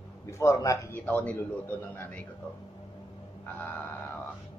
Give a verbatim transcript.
Before nakikita ko niluluto ng nanay ko to. Ah, uh,